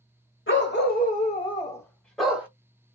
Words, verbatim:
(no speech)